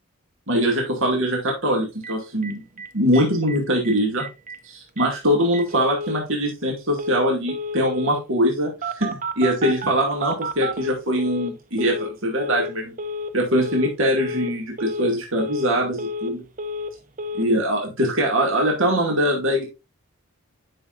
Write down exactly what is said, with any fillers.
Uma igreja que eu falo, igreja católica, então assim, muito bonita a igreja, mas todo mundo fala que naquele centro social ali tem alguma coisa, e assim eles falavam não, porque aqui já foi um, e é, foi verdade mesmo, já foi um cemitério de, de pessoas escravizadas e tudo, e olha até o nome da, da igreja,